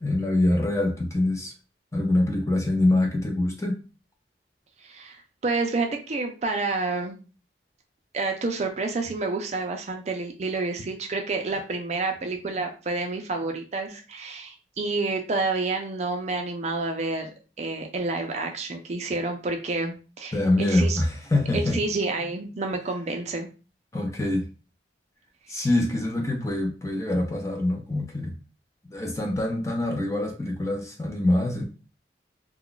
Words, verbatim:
en la vida real. ¿Tú tienes alguna película así animada que te guste? Pues fíjate que para eh, tu sorpresa sí me gusta bastante Li- Lilo y Stitch. Creo que la primera película fue de mis favoritas y todavía no me he animado a ver eh, el live action que hicieron porque ¿Te da el, miedo? C- el C G I no me convence. Ok. Sí, es que eso es lo que puede, puede llegar a pasar, ¿no? Como que están tan, tan arriba las películas animadas, ¿eh?